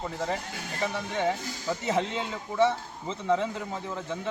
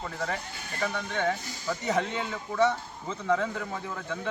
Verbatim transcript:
ಕೊಂಡಿದ್ದಾರೆ. ಯಾಕಂತಂದರೆ ಪ್ರತಿ ಹಳ್ಳಿಯಲ್ಲೂ ಕೂಡ ಇವತ್ತು ನರೇಂದ್ರ ಮೋದಿಯವರ ಜನ